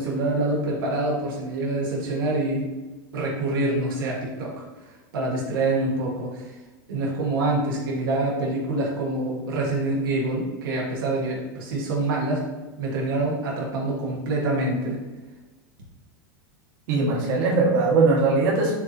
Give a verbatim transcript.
celular al lado preparado por si me llega a decepcionar y recurrir, no sé, a TikTok para distraerme un poco. No es como antes, que miraba películas como Resident Evil, que a pesar de que pues, sí son malas, me terminaron atrapando completamente. Y Marcial, es verdad. Bueno, en realidad es